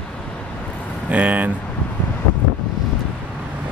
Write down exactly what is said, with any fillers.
And